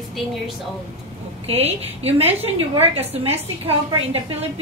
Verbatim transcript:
sixteen years old. Okay. You mentioned you work as domestic helper in the Philippines.